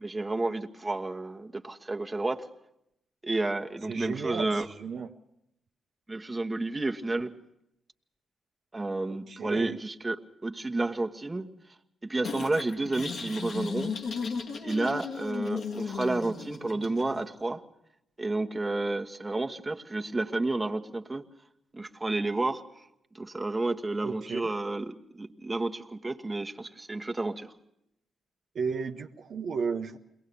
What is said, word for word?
mais j'ai vraiment envie de pouvoir, heu, de partir à gauche, à droite et heu et donc C'est même chose, génial, heu, c'est génial. même chose en Bolivie au final, hem, pour aller OK. jusque au-dessus de l'Argentine et puis à ce moment-là, j'ai deux amis qui me rejoindront et là, heu, on fera l'Argentine pendant deux mois à trois et donc heu, c'est vraiment super parce que j'ai aussi de la famille en Argentine un peu, donc je pourrais aller les voir. Donc ça va vraiment être l'aventure, OK. heu, l l'aventure complète, mais je pense que c'est une chouette aventure. Et du coup, heu, je